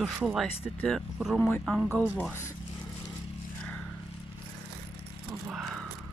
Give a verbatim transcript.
Šulaistyti Rumui ant galvos. Va.